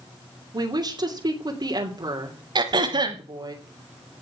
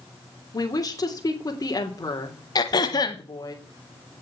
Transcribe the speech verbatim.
We wish to speak with the Emperor, said the boy.